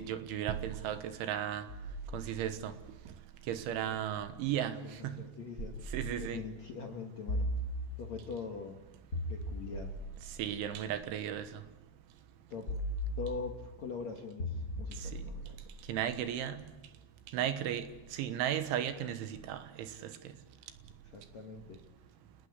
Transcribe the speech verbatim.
Yo, yo hubiera pensado que eso era... ¿Cómo se dice esto? Que eso era I A. Sí, sí, sí. Definitivamente, mano. Eso fue todo peculiar. Sí, yo no me hubiera creído eso. Top, top colaboraciones musicales. Sí. Que nadie quería... Nadie cree... Sí, nadie sabía que necesitaba. Eso es que es. Exactamente.